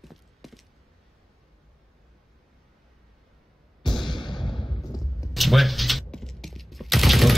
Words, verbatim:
Ouais. Ok.